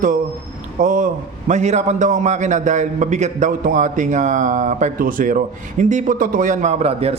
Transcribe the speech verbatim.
to, oh, mahirapan daw ang makina dahil mabigat daw itong ating uh, five twenty. Hindi po totoo yan mga brothers.